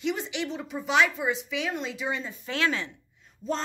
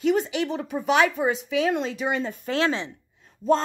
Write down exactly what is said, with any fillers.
He was able to provide for his family during the famine. Why?